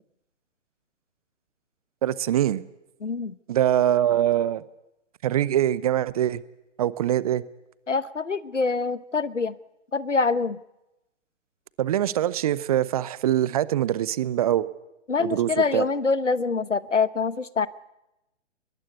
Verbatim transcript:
ثلاث سنين. مم. ده خريج ايه؟ جامعة ايه او كلية ايه؟ آه، خريج آه، تربية تربية علوم. طب ليه ما اشتغلش في في في حياة المدرسين بقى و- ما ودروس المشكلة وبتاع؟ اليومين دول لازم مسابقات، ما فيش تعليم.